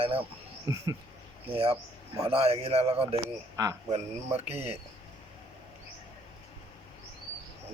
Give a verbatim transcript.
นะครับนี่ครับพอได้อย่างนี้แล้วแล้วก็ดึงเหมือนเมื่อกี้